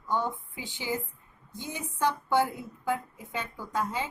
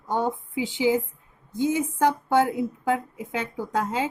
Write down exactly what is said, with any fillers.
of fishes, ये सब पर इन पर इफ़ेक्ट होता है